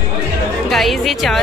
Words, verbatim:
guys ये चार